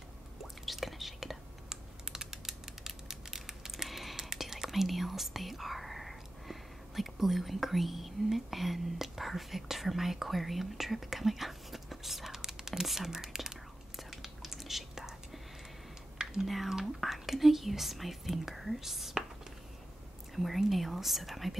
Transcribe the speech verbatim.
I'm just gonna shake it up. Do you like my nails? They are like blue and green and perfect for my aquarium trip coming up. So, and summer in general. So I'm gonna shake that. Now I'm gonna use my fingers. I'm wearing nails, so that might be